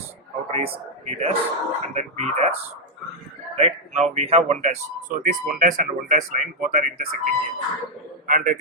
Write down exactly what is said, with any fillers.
outer is E dash and then B dash. Right, now we have one dash. So this one dash and one dash line both are intersecting here, and